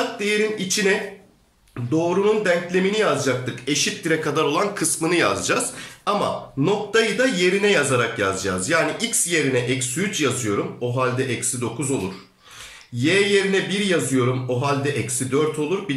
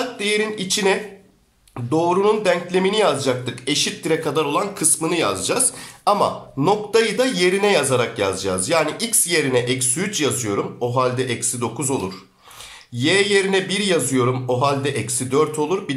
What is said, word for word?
değerin içine doğrunun denklemini yazacaktık. Eşittire kadar olan kısmını yazacağız. Ama noktayı da yerine yazarak yazacağız. Yani x yerine eksi üç yazıyorum. O halde eksi dokuz olur. Y yerine bir yazıyorum. O halde eksi dört olur.